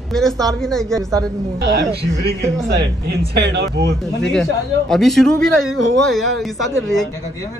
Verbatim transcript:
मेरे स्टार भी नहीं किया, started move. I am shivering inside, inside और बोथ। मनीष आ जाओ। अभी शुरू भी नहीं हुआ यार, ये साथ रिएक्ट क्या किया है।